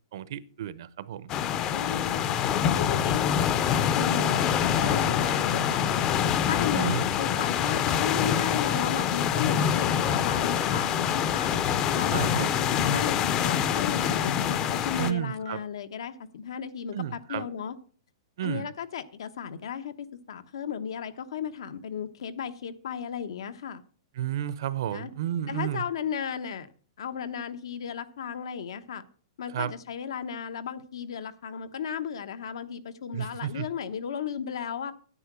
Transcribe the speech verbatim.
ของที่อื่นนะครับผมเวลาคงรับานเลยก็ได้ค่ะ สิบห้า นาทีมันก็แป๊บคเดีรับยวเนาะอันนี้แล้วก็แจกเอกสารก็ได้ให้ไปศึกษาเพิ่มหรือมีอะไรก็ค่อยมาถามเป็นเคส by เคสไปอะไรอย่างเงี้ยค่ะอืมครับผมนะอืแต่ถ้ามจะเอาๆนานๆน่ะเอานานๆทีเดือนละครั้งอะไรอย่างเงี้ยค่ะมันก็อาจจะใช้ครับ เวลานานแล้วบางทีเดือนละครั้งมันก็น่าเบื่อนะคะบางทีประชุมแล้วละเรื่องไหนไม่รู้เราลืมไปแล้วอะ